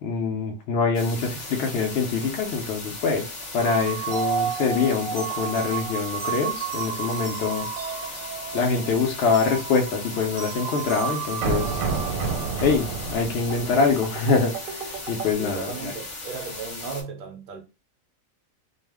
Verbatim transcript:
mm, no había muchas explicaciones científicas, entonces pues para eso servía un poco la religión, ¿no crees? En ese momento la gente buscaba respuestas y pues no las encontraba, entonces, hey, hay que inventar algo. Y pues nada, Claro, claro. Era total un arte, tan, tal